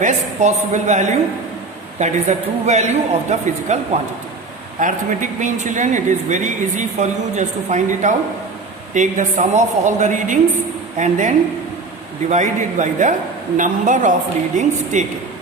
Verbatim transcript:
best possible value, that is the true value of the physical quantity. Arithmetic mean, children, it is very easy for you just to find it out. Take the sum of all the readings and then divide it by the number of readings taken.